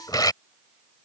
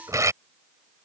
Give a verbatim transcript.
(no speech)